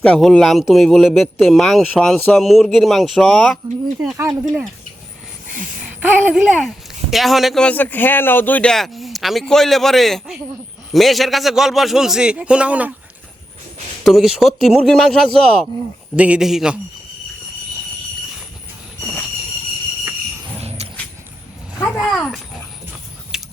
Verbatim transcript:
হলাম তুমি বলে বেতে মাংস আনছ মুরগির মাংস এখন খেয়ে নাও দুইটা আমি কইলে পরে মেয়ের কাছে গল্প শুনছি শুনা শুনা তুমি কি সত্যি মুরগির মাংস আনছ দেখি দেখি না